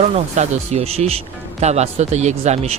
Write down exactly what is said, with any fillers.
هزار و نهصد و سی و شش توسط یک زمین